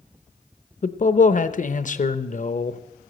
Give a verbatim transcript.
But Bobo had to answer no.